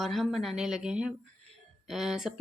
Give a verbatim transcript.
और हम बनाने लगे हैं सब